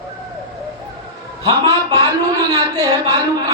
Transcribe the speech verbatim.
हम आप बालू मनाते हैं, बालू